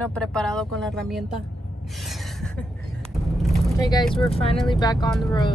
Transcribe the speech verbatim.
Preparado con la herramienta. Okay guys, we're finally back on the road.